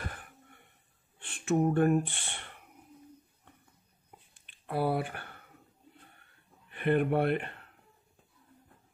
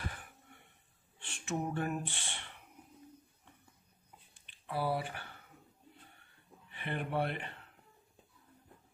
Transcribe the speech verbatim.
students are hereby